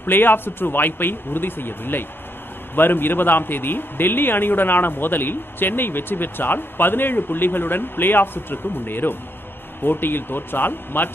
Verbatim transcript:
Play off சுற்று வாய்ப்பை உறுதி செய்யவில்லை. வரும் இருபதாம் தேதி டெல்லி அணியுடனான மோதலில் சென்னை வெற்றி பெற்றால் பதினேழு புள்ளிகளுடன் பிளே ஆஃப் சுற்றுக்கு முன்னேறும். போட்டியில் தோற்றால் மற்ற